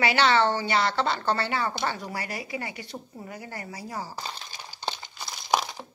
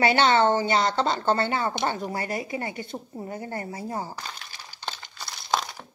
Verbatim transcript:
Máy nào nhà các bạn có máy nào các bạn dùng máy đấy. Cái này cái sục cái này máy nhỏ.